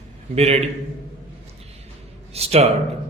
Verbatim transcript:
Be ready. Start.